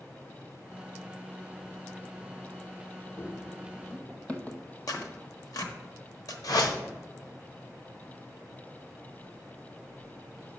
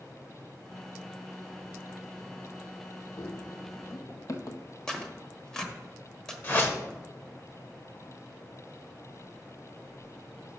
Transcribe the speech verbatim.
(no speech)